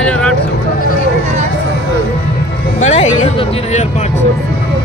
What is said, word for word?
बड़ा है क्या? तीन हजार पाँच सौ